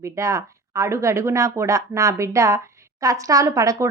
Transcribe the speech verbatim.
బిడ్డ అడుగడుగునా కూడా నా బిడ్డ కష్టాలు పడకూడదు,